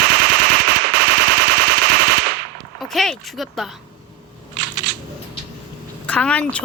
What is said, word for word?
오케이, 죽였다. 강한 저